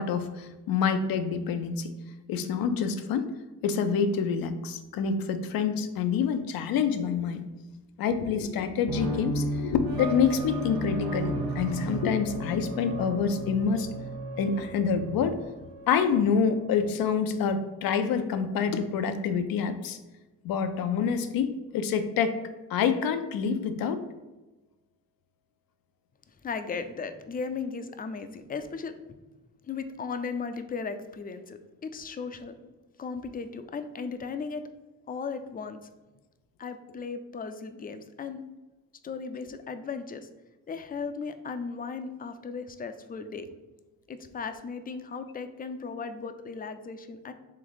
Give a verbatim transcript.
of my tech dependency. It's not just fun, it's a way to relax, connect with friends, and even challenge my mind. I play strategy games that makes me think critically, and sometimes I spend hours immersed in another world. I know it sounds a trivial compared to productivity apps, but honestly, it's a tech I can't live without. I get that. Gaming is amazing, especially with online multiplayer experiences. It's social, competitive, and entertaining it all at once. I play puzzle games and story based adventures. They help me unwind after a stressful day. It's fascinating how tech can provide both relaxation and